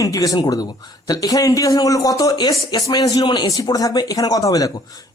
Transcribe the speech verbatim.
Integration করে দেবো। তাহলে এখানে ইন্টিগ্রেশন করলে কত, এস এস মাইনাস জিরো মানে এসি পড়ে থাকবে। এখানে কত হবে দেখো,